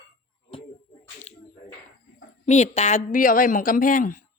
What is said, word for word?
มีดตาเบี้ยวไว้หมองกำแพง